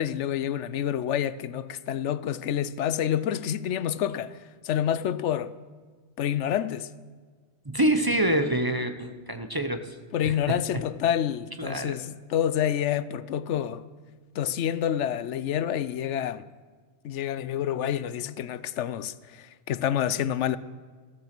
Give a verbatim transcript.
y luego llega un amigo uruguaya que no, que están locos, ¿qué les pasa? Y lo peor es que sí teníamos coca, o sea, nomás fue por, por ignorantes, Sí, sí, de, de cancheros. por ignorancia total. Claro. Entonces, todos ahí ya por poco tosiendo la, la hierba y llega, llega mi amigo uruguayo y nos dice que no, que estamos, que estamos haciendo mal.